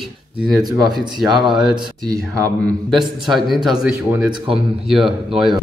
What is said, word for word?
Die sind jetzt über vierzig Jahre alt, die haben die besten Zeiten hinter sich und jetzt kommen hier neue.